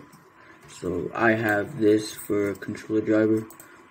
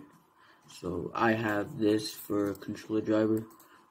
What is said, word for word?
So I have this for controller driver.